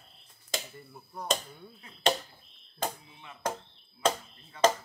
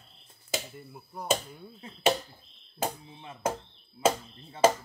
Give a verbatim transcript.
Jadi muklo nih. Mumar. Mangkap